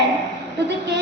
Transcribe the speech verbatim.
to the